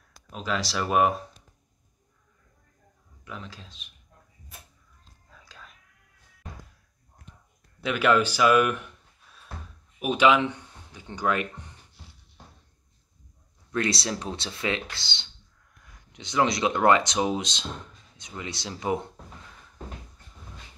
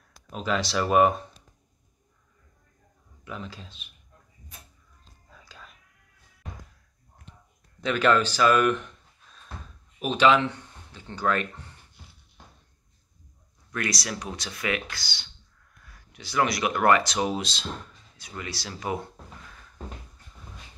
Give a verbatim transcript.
all going so well. Blow him a kiss. Okay. There we go. So all done. Looking great. Really simple to fix. Just as long as you've got the right tools, it's really simple.